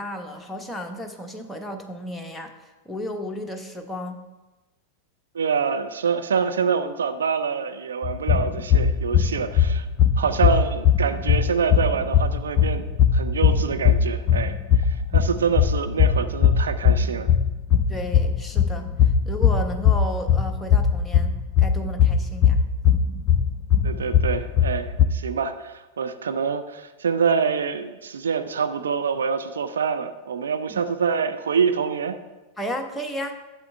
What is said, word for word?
大了，好想再重新回到童年呀，无忧无虑的时光。对啊，像像现在我们长大了，也玩不了这些游戏了，好像感觉现在再玩的话就会变很幼稚的感觉，哎，但是真的是那会儿真的太开心了。对，是的，如果能够呃回到童年，该多么的开心呀！对对对，哎，行吧，我可能现在时间也差不多了，我要去做饭了，我们要不下次再回忆童年？好呀，可以呀。